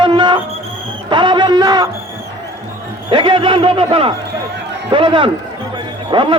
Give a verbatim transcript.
না, তাড়াবেন না, এগিয়ে যান রত্ন থানা, চলে যান রত্ন